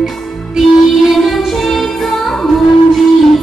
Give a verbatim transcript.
(no speech)